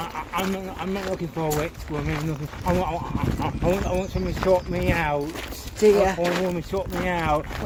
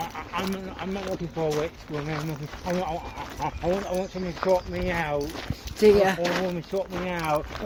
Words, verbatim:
I, I'm, not, I'm not looking for a wet swim. I want, I want, I want, I want someone to sort me out. Do you? I want a woman to sort me out.